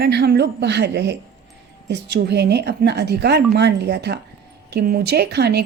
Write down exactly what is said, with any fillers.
हम लोग बाहर रहे। इस चूहे ने अपना अधिकार मान लिया था कि मुझे खाने